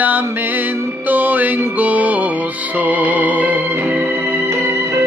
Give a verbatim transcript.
lamento en gozo.